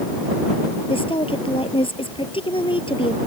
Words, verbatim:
This delicate politeness is particularly to be